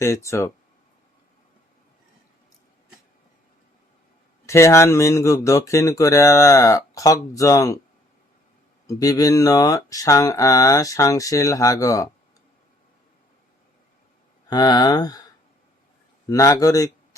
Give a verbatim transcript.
대첩. 태한민국 দক্ষিণ কোরিয়ার খকজং বিভিন্ন সাংশিল হাগ হ্যাঁ নাগরিক